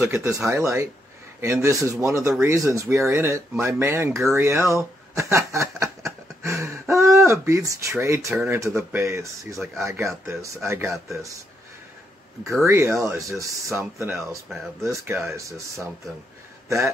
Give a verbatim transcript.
Look at this highlight, and this is one of the reasons we are in it. My man Gurriel ah, beats Trey Turner to the base. He's like, I got this, I got this. Gurriel is just something else, man. This guy is just something. That